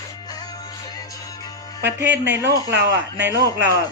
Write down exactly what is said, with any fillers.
ประเทศในโลกเราอ่ะในโลกเรา